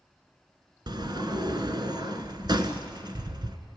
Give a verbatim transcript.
(no speech)